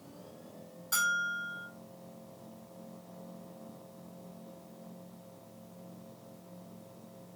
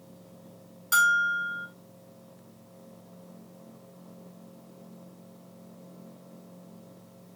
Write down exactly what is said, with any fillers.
(no speech)